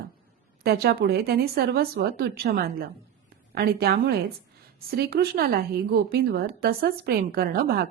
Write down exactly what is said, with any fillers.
त्याच्यापुढे त्यांनी सर्वस्व तुच्छ मानलं आणि त्यामुळेच श्रीकृष्णालाही गोपींवर तसंच प्रेम करणं भाग